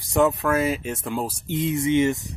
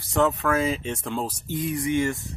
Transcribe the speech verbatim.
Subframe is the most easiest